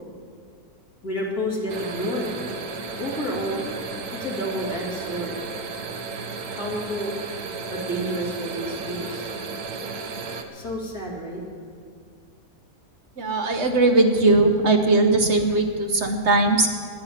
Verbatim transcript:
Will our post get ignored? Overall, it's a double-edged sword. Powerful but dangerous for misuse. So sad, right? Yeah, I agree with you. I feel the same way too sometimes.